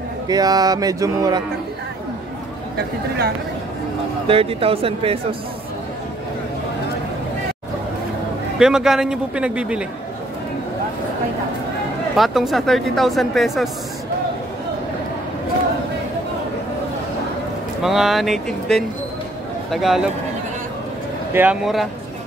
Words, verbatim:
Kaya medyo mura. thirty-three lang. thirty thousand pesos. Kaya magkano niyo po pinagbibili? Patong sa thirty thousand pesos. Mga native din. Tagalog. Kaya mura.